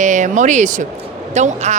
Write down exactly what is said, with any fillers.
É, Maurício, então a